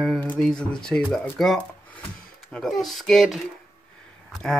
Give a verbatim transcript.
Uh, these are the two that I've got. I've got the skid